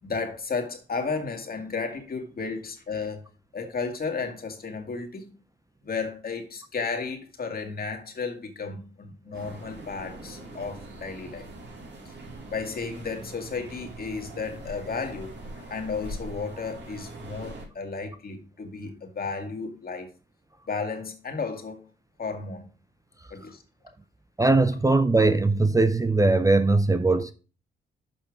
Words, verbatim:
that such awareness and gratitude builds a, a culture and sustainability where it's carried for a natural become normal parts of daily life by saying that society is that a value and also water is more uh, likely to be a value life balance and also hormone. What do you say? I respond by emphasizing the awareness about